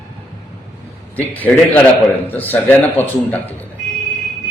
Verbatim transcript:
ते खेडेकारापर्यंत सगळ्यांना पचवून टाकलेलं आहे.